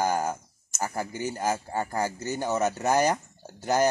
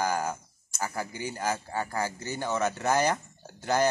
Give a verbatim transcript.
aka green aka green or a dryer dryer